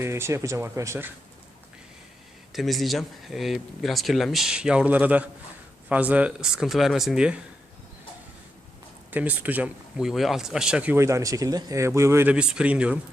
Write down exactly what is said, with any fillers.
Ee, şey yapacağım arkadaşlar. Temizleyeceğim. Ee, biraz kirlenmiş. Yavrulara da fazla sıkıntı vermesin diye temiz tutacağım bu yuvayı. Alt, aşağı yuvayı da aynı şekilde. Ee, bu yuvayı da bir süpüreyim diyorum.